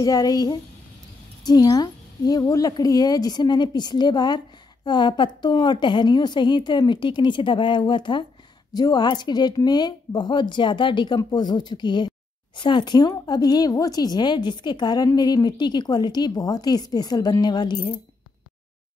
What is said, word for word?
जा रही है। जी हाँ, ये वो लकड़ी है जिसे मैंने पिछले बार पत्तों और टहनियों सहित मिट्टी के नीचे दबाया हुआ था, जो आज की डेट में बहुत ज़्यादा डिकम्पोज हो चुकी है। साथियों, अब ये वो चीज़ है जिसके कारण मेरी मिट्टी की क्वालिटी बहुत ही स्पेशल बनने वाली है।